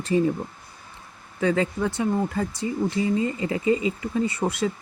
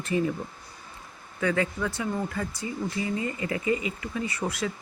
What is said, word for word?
উঠিয়ে নেব। তো দেখতে পাচ্ছ আমি উঠাচ্ছি, উঠিয়ে নিয়ে এটাকে একটুখানি সর্ষের